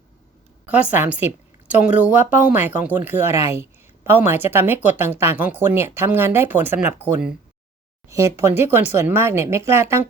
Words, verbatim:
ข้อสามสิบจงรู้ว่าเป้าหมายของคุณคืออะไรเป้าหมายจะทำให้กฎต่างๆของคุณเนี่ยทำงานได้ผลสำหรับคุณเหตุผลที่คนส่วนมากเนี่ยไม่กล้าตั้ง